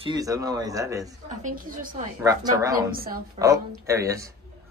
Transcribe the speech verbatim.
Jeez, I don't know where his head is. I think he's just like wrapped around. Himself around. Oh, there he is.